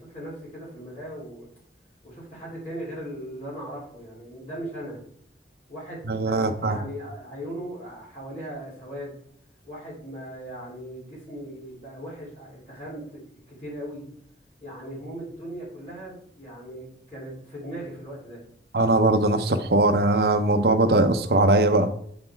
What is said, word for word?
شفت نفسي كده في المرايه و... وشفت حد تاني غير اللي انا اعرفه، يعني ده مش انا. واحد آه، فاهم. يعني عيونه حواليها سواد، واحد ما يعني جسمي بقى وحش، تخنت كتير قوي. يعني هموم الدنيا كلها يعني كانت في دماغي في الوقت ده. انا برضه نفس الحوار، يعني انا الموضوع بدأ يأثر عليا بقى